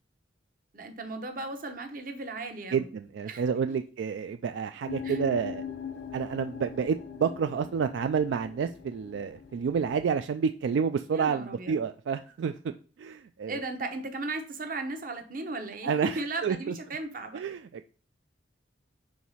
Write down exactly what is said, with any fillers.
لأ أنت الموضوع بقى وصل معاك لlevel عالي أوي. جدًا، يعني مش عايز أقول لِك آآ بقى حاجة كده أنا أنا ب بقيت باكره أصلًا أتعامل مع الناس في ال في اليوم العادي علشان بيتكلموا يا بالسرعة نهار أبيض! البطيئة ف إيه آآ ده أنت أنت كمان عايز تسرّع الناس على اتنين والّا إيه؟ أنا لأ ما دي مش هتنفع بقى.